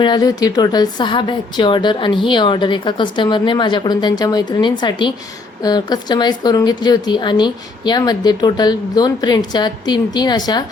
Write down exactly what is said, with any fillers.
मिळाली होती टोटल सहा बॅगची ऑर्डर आणि ही ऑर्डर एका कस्टमरने माझ्याकडून त्यांच्या मैत्रिणींसाठी कस्टमाइज करून घेतली होती आणि यामध्ये टोटल दोन प्रिंटच्या तीन तीन अशा